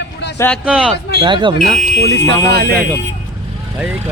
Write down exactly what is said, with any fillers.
pack up pack up ना police मामा pack up भाई